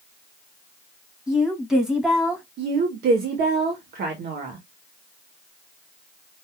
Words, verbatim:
"You busy, Belle? You busy, Belle?" cried Nora.